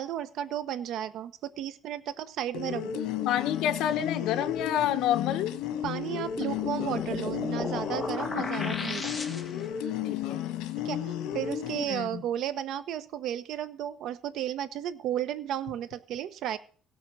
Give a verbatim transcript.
दो और इसका डो बन जाएगा। उसको तीस मिनट तक आप साइड में रख दो। पानी कैसा लेना है, गरम या नॉर्मल? पानी आप लूकवार्म वाटर लो, ना ज़्यादा गरम ना ज़्यादा ठंडा। ठीक है, फिर उसके गोले बना के उसको बेल के रख दो और उसको तेल में अच्छे से गोल्डन ब्राउन होने तक के लिए फ्राई